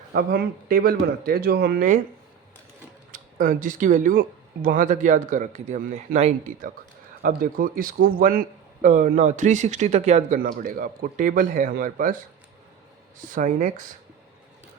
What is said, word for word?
अब हम टेबल बनाते हैं जो हमने जिसकी वैल्यू वहाँ तक याद कर रखी थी हमने नाइन्टी तक। अब देखो इसको वन ना थ्री सिक्सटी तक याद करना पड़ेगा आपको। टेबल है हमारे पास साइन एक्स